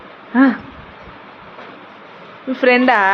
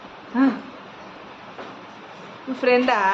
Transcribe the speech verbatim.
మీ ఫ్రెండా?